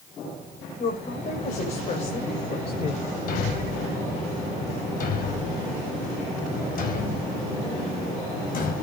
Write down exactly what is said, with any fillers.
Your father has expressly requested.